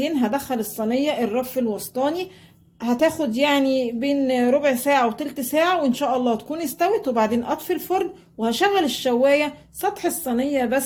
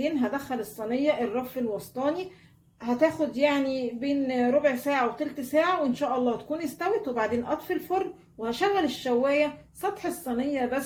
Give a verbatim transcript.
هدخل الصينيه الرف الوسطاني، هتاخد يعني بين ربع ساعه وتلت ساعه وان شاء الله تكون استوت، وبعدين اطفي الفرن وهشغل الشوايه سطح الصينيه بس